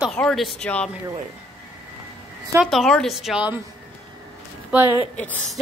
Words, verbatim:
the hardest job here. Wait. It's not the hardest job, but it's still